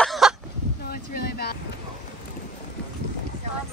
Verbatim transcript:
No, it's really bad.